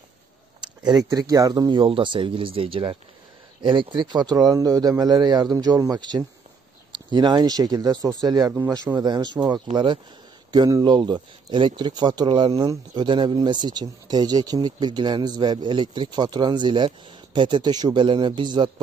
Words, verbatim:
Elektrik yardımı yolda sevgili izleyiciler. Elektrik faturalarında ödemelere yardımcı olmak için yine aynı şekilde Sosyal Yardımlaşma ve Dayanışma Vakıfları gönüllü oldu. Elektrik faturalarının ödenebilmesi için T C kimlik bilgileriniz ve elektrik faturanız ile P T T şubelerine bizzat